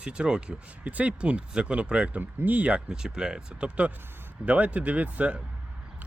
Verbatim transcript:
років. І цей пункт законопроектом ніяк не чіпляється. Тобто, давайте дивитися